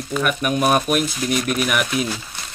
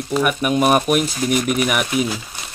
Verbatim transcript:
lahat ng mga coins binibili natin.